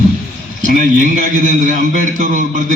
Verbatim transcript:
ಚೆನ್ನಾಗಿ ಹೆಂಗಾಗಿದೆ ಅಂದ್ರೆ ಅಂಬೇಡ್ಕರ್ ಅವ್ರು ಬರ್ದಿ